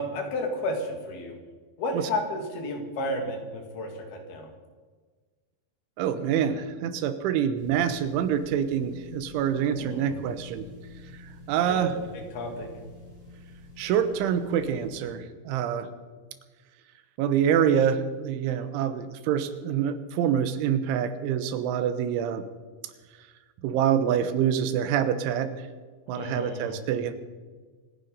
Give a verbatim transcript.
Um, I've got a question for you. What What's happens to the environment when forests are cut down? Oh man, that's a pretty massive undertaking as far as answering that question. Uh, Big topic. Short term, quick answer. Uh, well, the area, the, you know, uh, the first and foremost impact is a lot of the uh, the wildlife loses their habitat. A lot of habitats Mm, taken.